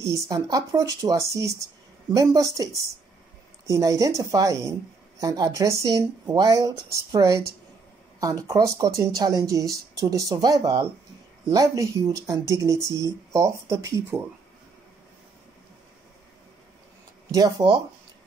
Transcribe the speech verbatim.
is an approach to assist member states in identifying and addressing widespread and cross-cutting challenges to the survival, livelihood, and dignity of the people. Therefore,